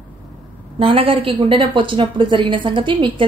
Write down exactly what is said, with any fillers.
నాన్నగారికి గుండె నొప్పి వచ్చినప్పుడు జరిగిన సంగతి మీకు